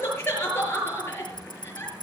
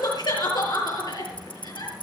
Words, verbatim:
(no speech)